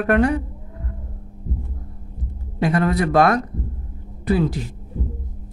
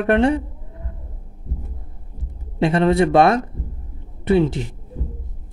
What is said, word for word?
কারণে এখানে হচ্ছে বাঘ টোয়েন্টি